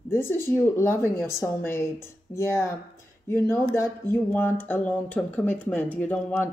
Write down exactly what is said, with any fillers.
This is you loving your soulmate. Yeah. You know that you want a long-term commitment. You don't want